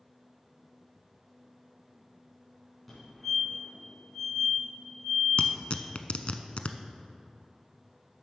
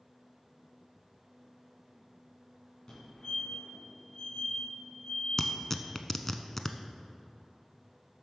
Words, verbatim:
(no speech)